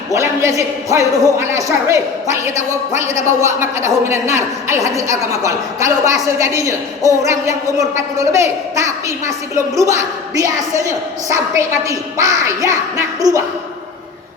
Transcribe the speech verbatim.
Walam yazid khairuhu ala syarri falyatabawa maq'adahu minan nar. Al-hadits kama qala. Kalau bahasa jadinya orang yang umur empat puluh lebih tapi masih belum berubah, biasanya sampai mati payah nak berubah.